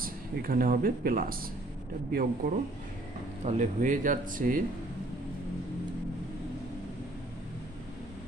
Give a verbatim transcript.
এখানে হবে প্লাস, এটা বিয়োগ করো, তাহলে হয়ে যাচ্ছে